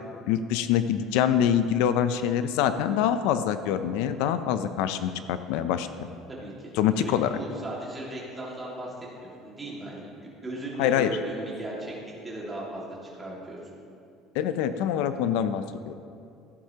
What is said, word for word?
yurt dışına gideceğimle ilgili olan şeyleri zaten daha fazla görmeye, daha fazla karşıma çıkartmaya başlıyorum. Tabii ki. Otomatik Çünkü bu olarak. sadece reklamdan bahsetmiyorsun, değil mi? Hani gö- gözünün Hayır, hayır. gördüğü bir gerçeklikte de daha fazla çıkartıyorsun. Evet, evet, tam olarak ondan bahsediyorum.